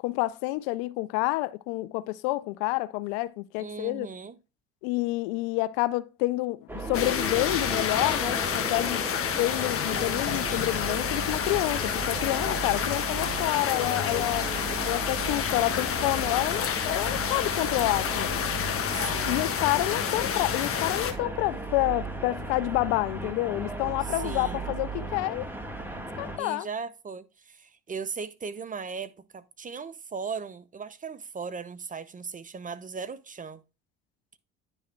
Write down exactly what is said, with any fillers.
complacente ali com o cara, com, com a pessoa, com o cara, com a mulher, com quem quer que seja, Uhum. e, e acaba tendo, sobrevivendo melhor, né? Consegue ter um mecanismo de sobrevivência do que uma criança, porque a criança, cara, a criança não chora, ela, ela, ela se assusta, ela tem fome, ela, não- ela não sabe controlar, assim. E os caras não estão pra, e os caras não estão pra, pra, pra ficar de babá, entendeu? Eles estão lá pra usar, pra Sim. fazer o que querem e E descartar. já foi. Eu sei que teve uma época, tinha um fórum, eu acho que era um fórum, era um site, não sei, chamado Zero Chan.